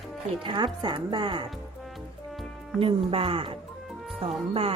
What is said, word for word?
ขีดทับสามบาทหนึ่งบาทสองบา